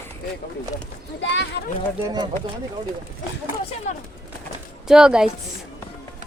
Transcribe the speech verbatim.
જો ગાઈસ